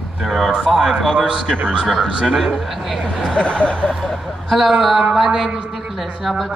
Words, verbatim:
There are five other skippers represented. Hello, uh, my name is Nicholas, and I'm a